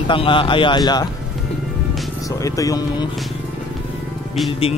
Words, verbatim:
Tang uh, Ayala. So ito yung building